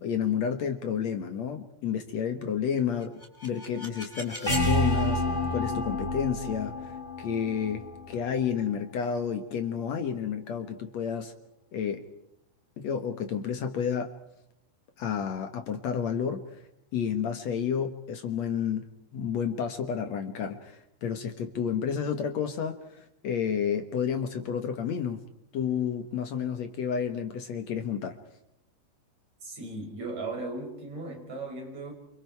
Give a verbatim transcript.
y enamorarte del problema, ¿no? Investigar el problema, ver qué necesitan las personas, cuál es tu competencia, qué, qué hay en el mercado y qué no hay en el mercado que tú puedas, eh, o, o que tu empresa pueda a- aportar valor y en base a ello es un buen, un buen paso para arrancar. Pero si es que tu empresa es otra cosa, eh, podríamos ir por otro camino. Tú más o menos de qué va a ir la empresa que quieres montar. Sí, yo ahora último he estado viendo